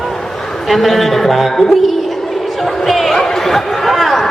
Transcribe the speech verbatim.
มา